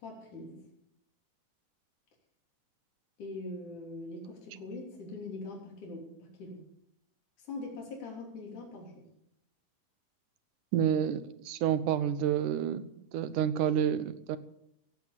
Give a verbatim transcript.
pas prise. Et euh, les corticoïdes, c'est deux milligrammes par kilo, par kilo, sans dépasser quarante milligrammes par jour. Mais si on parle de, de- d'un cas, lé- d'un